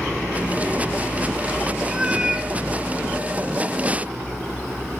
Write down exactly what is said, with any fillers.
(no speech)